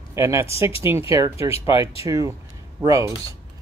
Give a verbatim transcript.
and that's sixteen characters by two rows.